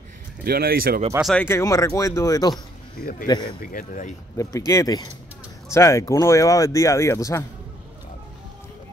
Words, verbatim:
Leone dice, lo que pasa es que yo me recuerdo de todo. Y de piquete, de, del piquete de ahí. Del piquete. ¿Sabes? Que uno llevaba el día a día, ¿tú sabes?